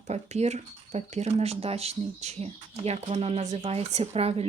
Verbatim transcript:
папір, папір наждачний, чи як воно називається правильно.